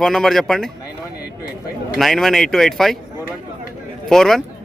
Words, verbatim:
Phone number చెప్పండి. Nine one eight two eight five four one